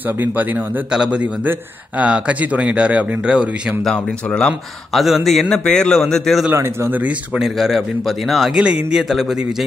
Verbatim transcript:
அப்படின்னு பார்த்தீங்கன்னா வந்து தளபதி வந்து கட்சி தொடங்கிட்டாரு அப்படின்ற ஒரு விஷயம் தான் அப்படின்னு சொல்லலாம். அது வந்து என்ன பேரில் வந்து தேர்தல் ஆணையத்தில் வந்து ரிஜிஸ்டர் பண்ணியிருக்காரு அப்படின்னு பார்த்தீங்கன்னா அகில இந்திய தளபதி விஜய்